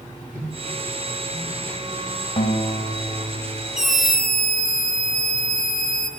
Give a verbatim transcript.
(no speech)